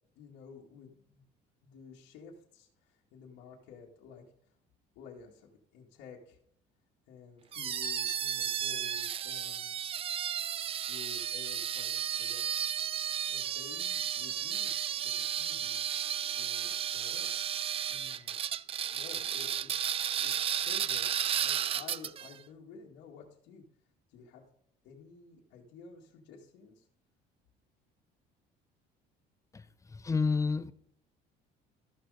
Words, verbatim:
you know, with the shifts in the market, like like uh, sorry, in tech and fuel, renewables, and with A I products, so that uh, they reduce opportunities for work. Mm, well, it, it's it's crazy. Like, I I don't really know what to do. Do you have any idea or suggestions? Mm,